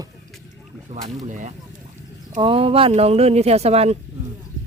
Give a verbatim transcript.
สวรรค์บุแลอ๋อบ้านน้องเดินอยู่แถวสวรรค์